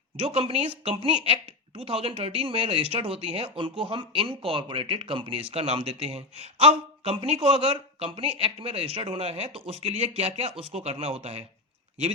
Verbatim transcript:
जो companies company act दो हज़ार तेरह में रजिस्टर्ड होती हैं उनको हम इनकॉर्पोरेटेड कंपनीज का नाम देते हैं। अब कंपनी को अगर कंपनी एक्ट में रजिस्टर्ड होना है तो उसके लिए क्या क्या उसको करना होता है